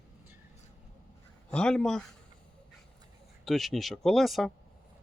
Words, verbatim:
Гальма, точніше колеса